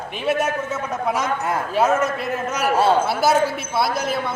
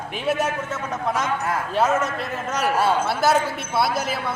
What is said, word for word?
தெய்வத்தால் கொடுக்கப்பட்ட பணம் யாருடைய பேர் என்றால் மந்தார குந்தி பாஞ்சாலி அம்மா